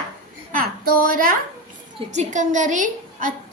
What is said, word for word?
തോര, ചിക്കൻ കറി,